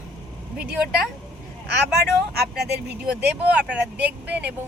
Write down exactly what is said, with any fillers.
ভিডিওটা, আবারও আপনাদের ভিডিও দেব, আপনারা দেখবেন এবং